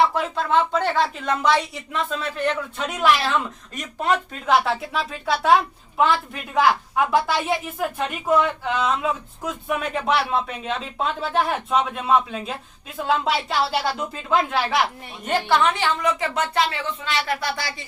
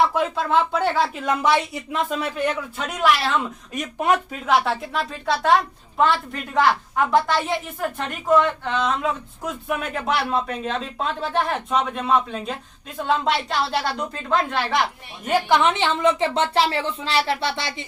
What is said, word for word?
कोई प्रभाव पड़ेगा कि लंबाई इतना समय पे एक छड़ी लाए हम, ये पाँच फीट का था, कितना फीट का था, पाँच फीट का। अब बताइए इस छड़ी को आ, हम लोग कुछ समय के बाद मापेंगे, अभी पाँच बजा है, छह बजे माप लेंगे तो इस लंबाई क्या हो जाएगा, दो फीट बन जाएगा। ये कहानी हम लोग के बच्चा में एगो सुनाया करता था कि